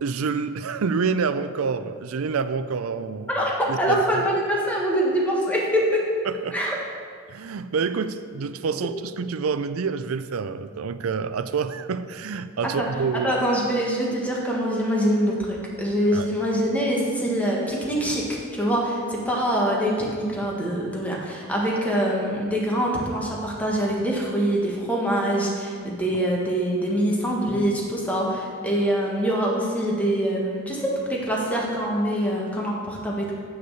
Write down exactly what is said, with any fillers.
Je lui énerve encore, je l'énerve encore en À la fin de l'anniversaire, vous êtes divorcés. Bah écoute, de toute façon, tout ce que tu vas me dire, je vais le faire. Donc, euh, à toi, à toi Attends, attends, de. attends, je vais, je vais te dire comment j'imagine le truc. J'ai j'ai imaginé les styles euh, pique-nique chic, tu vois. C'est pas euh, les pique-niques là de, de rien. Avec euh, des grandes planches à partager avec des fruits, des fromages, des, euh, des, des mini-sandwichs, tout ça. Et euh, il y aura aussi des, euh, tu sais, toutes les glacières qu'on met, euh, qu'on emporte avec nous.